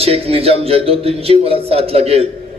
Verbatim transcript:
शेख निजाम जैनुद्दीनची मला साथ लागेल